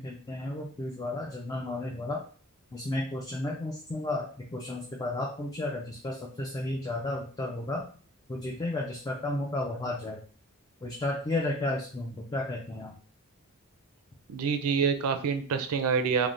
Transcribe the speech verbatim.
देखते हैं वो क्विज वाला जनरल नॉलेज वाला, इसमें एक क्वेश्चन मैं पूछूंगा, एक क्वेश्चन उसके बाद आप पूछिए, अगर जिसका सबसे सही ज़्यादा उत्तर होगा वो जीतेगा, जिसका कम होगा वो हार जाएगा। तो स्टार्ट किया जाए क्या इसको, तो क्या कहते हैं आप? जी जी, ये काफ़ी इंटरेस्टिंग आइडिया